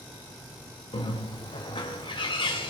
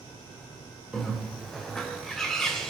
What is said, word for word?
(no speech)